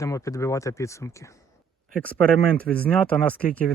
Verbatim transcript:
Будемо підбивати підсумки. Експеримент відзнято, наскільки він